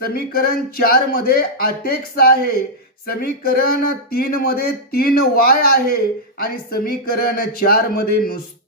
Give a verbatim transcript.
समीकरण चार मध्ये आठ एक्स आहे, समीकरण तीन मध्ये तीन वाय आहे आणि समीकरण चार मध्ये नुसतं